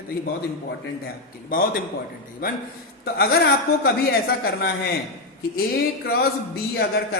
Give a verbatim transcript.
तो ये बहुत इंपॉर्टेंट है आपके लिए, बहुत इंपॉर्टेंट है वन। तो अगर आपको कभी ऐसा करना है कि ए क्रॉस बी अगर